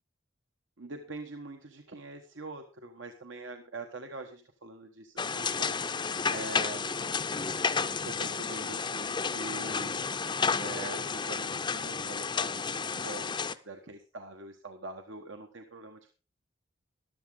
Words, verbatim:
Depende muito de quem é esse outro, mas também é é até legal a gente estar falando disso, assim, eh, porque eu percebi isso que, eh, nos relacionamentos que eu tenho, que eu considero que é estável e saudável, eu não tenho problema de